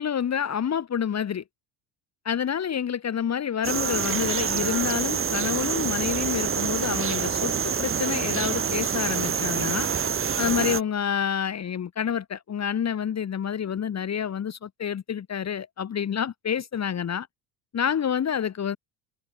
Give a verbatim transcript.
வந்து அம்மா பொண்ணு மாதிரி. அதனால எங்களுக்கு அந்த மாரி வரம்புகள் வந்ததில்ல. இருந்தாலும் கணவனும், மனைவியும் இருக்கும்போது அவங்க இந்த சொத்து பிரச்சனை ஏதாவது பேச ஆரம்பிச்சாங்கன்னா, அந்த மாரி உங்க என் கணவர்ட்ட, "உங்க அண்ணன் வந்து இந்த மாதிரி வந்து நெறையா வந்து சொத்த எடுத்துக்கிட்டாரு" அப்படின்லாம் பேசுனாங்கன்னா, நாங்க வந்து அதுக்கு வந்து